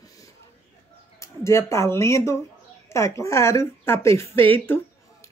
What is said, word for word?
O dia tá lindo, tá claro, tá perfeito.